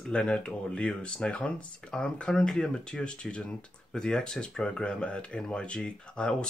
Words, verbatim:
Leonard or Leo Sneegans. I'm currently a mature student with the Access program at N Y G. I also